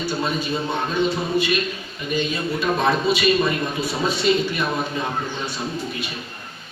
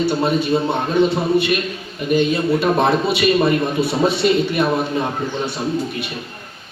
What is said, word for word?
તમારે જીવનમાં આગળ વધવાનું છે અને અહીંયા મોટા બાળકો છે એ મારી વાતો સમજશે એટલે આ વાત મેં આપ લોકોના સામે મૂકી છે।